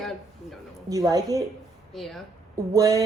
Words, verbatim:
I don't know. You like it? Yeah. When